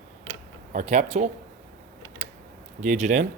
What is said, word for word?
our cap tool, engage it in,